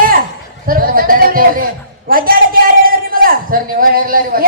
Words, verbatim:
Sir ಒದ್ದಾಡತ್ತೆ ಯಾರು ಹೇಳಿದ್ರು ನಿಮಗ? ಸರ್ ನೀವ ಹೇಳಲಾರಿ